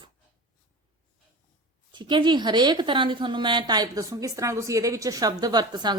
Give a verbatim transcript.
ਠੀਕ ਹੈ ਜੀ। ਹਰੇਕ ਤਰ੍ਹਾਂ ਦੀ ਤੁਹਾਨੂੰ ਮੈਂ ਟਾਈਪ ਦੱਸੂਗੀ ਕਿਸ ਤਰ੍ਹਾਂ ਤੁਸੀਂ ਇਹਦੇ ਵਿੱਚ ਸ਼ਬਦ ਵਰਤ ਸਕਦੇ